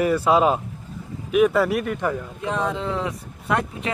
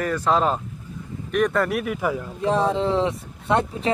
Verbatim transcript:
सारा ये तो नहीं डिठा यार यार सच पूछे